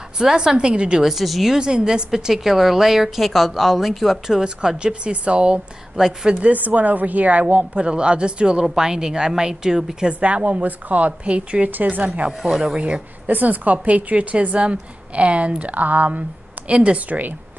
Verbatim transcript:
So that's what I'm thinking to do, is just using this particular layer cake. I'll, I'll link you up to it. It's called Gypsy Soul. Like for this one over here, I won't put a, I'll just do a little binding. I might do, because that one was called Patriotism. Here, I'll pull it over here. This one's called Patriotism and um, Industry.